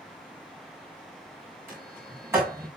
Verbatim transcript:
(no speech)